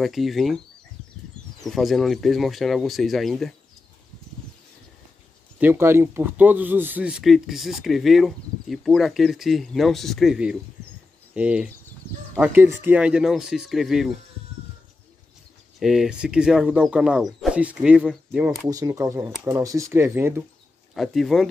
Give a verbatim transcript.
Aqui vim, tô fazendo a limpeza, mostrando a vocês ainda. Tenho carinho por todos os inscritos que se inscreveram e por aqueles que não se inscreveram. É, aqueles que ainda não se inscreveram, é, se quiser ajudar o canal, se inscreva, dê uma força no canal se inscrevendo, ativando